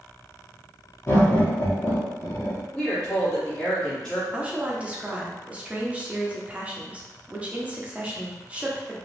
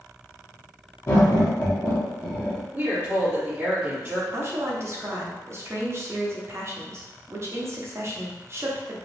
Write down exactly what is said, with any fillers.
We are told that the arrogant jerk How shall I describe the strange series of passions which in succession shook the